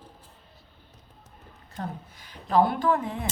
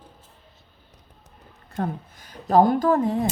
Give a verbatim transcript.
그럼 영도는